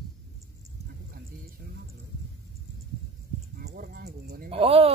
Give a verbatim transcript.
Aku ganti senok lho. Ngawur nganggo ngene. Oh.